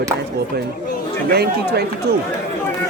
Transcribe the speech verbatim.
Open twenty twenty-two.